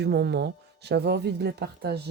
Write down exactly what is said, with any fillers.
du moment. J'avais envie de les partager.